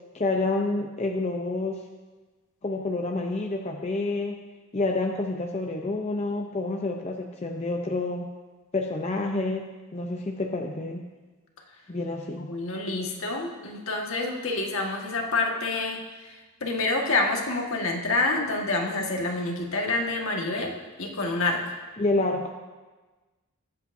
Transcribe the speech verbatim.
que hayan eh, globos como color amarillo, café, y hayan cositas sobre Bruno. Podemos hacer otra sección de otro personaje. No sé si te parece bien así. Bueno, listo. Entonces utilizamos esa parte. Primero quedamos como con la entrada, donde vamos a hacer la muñequita grande de Maribel y con un arco. Y el arco.